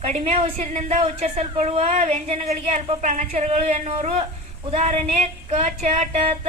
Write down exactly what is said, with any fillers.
ಕಡಿಮೆ ಉಸಿರಿನಿಂದ ಉಚ್ಚರಿಸಲ್ಪಡುವ ವ್ಯಂಜನಗಳಿಗೆ ಅಲ್ಪ ಪ್ರಾಣಾಕ್ಷರಗಳು ಎನ್ನುವರು. ಉದಾಹರಣೆ ಕ, ಚ, ಟ, ತ,